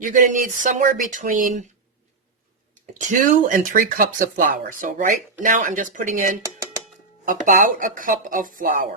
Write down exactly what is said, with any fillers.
you're going to need somewhere between two and three cups of flour. So right now I'm just putting in about a cup of flour.